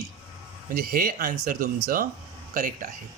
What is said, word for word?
म्हणजे हे आन्सर तुमचं करेक्ट आहे.